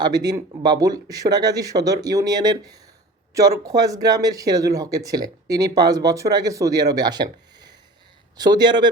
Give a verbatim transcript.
আবেদিন বাবুল সোনাগাজী সদর ইউনিয়নের চরখোয়াজ গ্রামের সিরাজুল হকের ছেলে। তিনি পাঁচ বছর আগে সৌদি আরবে আসেন। সৌদি আরবে